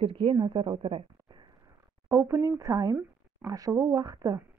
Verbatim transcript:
назар аударайық. Opening time, ашылу уақыты.